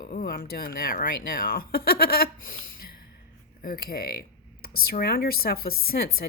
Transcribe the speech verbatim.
Oh, I'm doing that right now. Okay. Surround yourself with scents